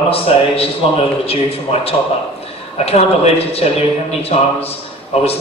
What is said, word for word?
I must say, she's long overdue for my top-up. I can't believe to tell you how many times I was